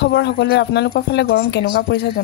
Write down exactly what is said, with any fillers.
খবৰ সকলোৱে আপোনালোকৰ ফালে গৰম কেনেকুৱা পৰিছে